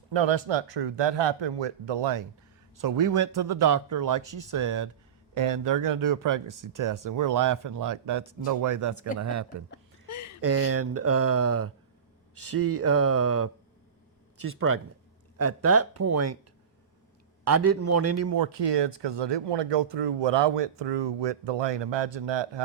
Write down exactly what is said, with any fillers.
No, that's not true. That happened with Delane. So we went to the doctor, like she said, and they're going to do a pregnancy test. And we're laughing like that's no way that's going to happen. And uh, she uh, she's pregnant. At that point, I didn't want any more kids because I didn't want to go through what I went through with Delane. Imagine that.